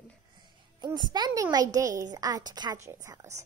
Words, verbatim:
I'm spending my days at Katja's house.